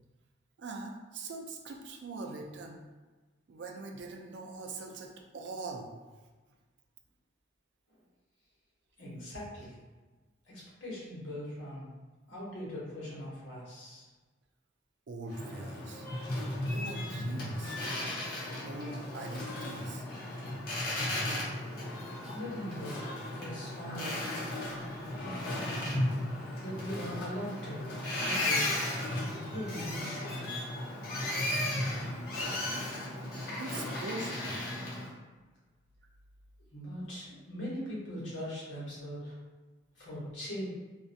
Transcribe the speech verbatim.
And some scripts were written when we didn't know ourselves at all. Exactly. Expectation built from outdated version of us. Old fears, old dreams, old identities. Living with is not to be allowed to who we But many people judge themselves for change